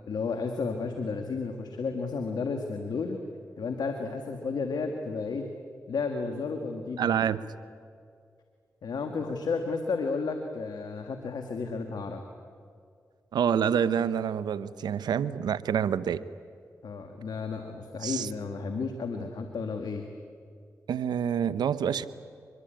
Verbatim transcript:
اللي هو حصه ما فيهاش مدرسين يخش لك مثلا مدرس من دول، يبقى انت عارف الحصه الفاضيه ديت تبقى ايه؟ لعب وهزار وتنطيط. العاب. يعني ممكن يخش لك مستر يقول لك انا خدت الحصه دي خليتها عربي. اه لا ده ده انا ما بت يعني فاهم، لا كده انا بتضايق. اه لا لا مستحيل، ده ما بحبوش ابدا حتى ولو ايه. آه، ده ما تبقاش